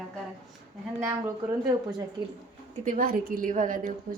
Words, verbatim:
करा ह्यांना आंघोळ करून देवपूजा केली. किती भारी केली बघा देवपूजा.